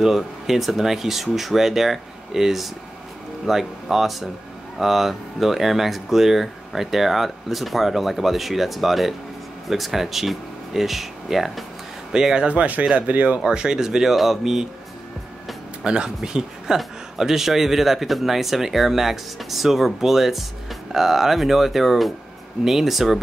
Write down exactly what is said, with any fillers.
Little hints of the Nike swoosh red there is like awesome. Uh, little Air Max glitter right there. I, this is the part I don't like about the shoe. That's about it. Looks kind of cheap-ish. Yeah. But yeah, guys, I just want to show you that video, or show you this video of me. Uh, not me. I'll just show you the video that I picked up the ninety-seven Air Max Silver Bullets. Uh, I don't even know if they were named the Silver Bullets.